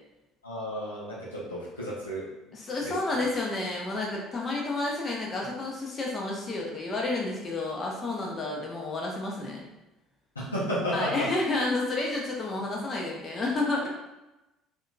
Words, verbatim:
ああ、なんかちょっと複雑そ、そうなんですですか？よね。もうなんかたまに友達がなんかあそこの寿司屋さん美味しいよとか言われるんですけど、あ、そうなんだ。でもう終わらせますね。はい。あの、それ以上ちょっともう話さないでみたいな。